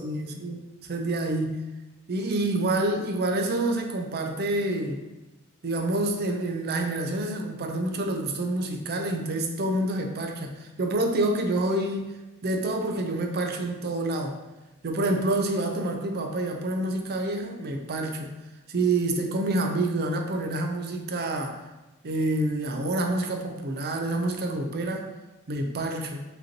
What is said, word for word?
Sí, sí, eso es de ahí. Y, y igual, igual eso se comparte, digamos, en, en las generaciones se comparten mucho los gustos musicales, entonces todo el mundo se parcha. Yo por eso te digo que yo soy de todo porque yo me parcho en todo lado. Yo, por ejemplo, si voy a tomar con mi papá y voy a poner música vieja, me parcho. Si estoy con mis amigos y van a poner esa música, eh, ahora música popular, esa música grupera, me parcho.